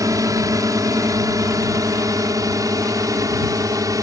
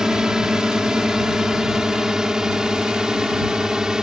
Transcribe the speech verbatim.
(no speech)